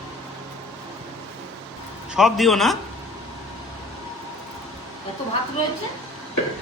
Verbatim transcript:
সব দিও না, এত ভাত রয়েছে।